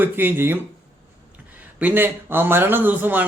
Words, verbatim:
വയ്ക്കുകയും ചെയ്യും. പിന്നെ മരണ ദിവസമാണ്